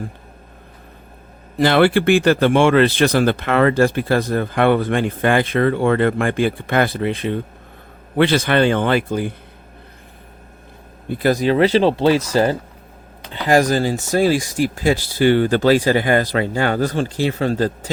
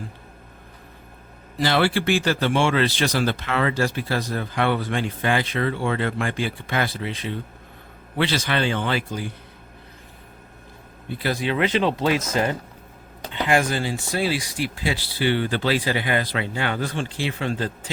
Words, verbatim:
Now, it could be that the motor is just underpowered just because of how it was manufactured, or there might be a capacitor issue, which is highly unlikely. Because the original blade set has an insanely steep pitch to the blade set it has right now. This one came from the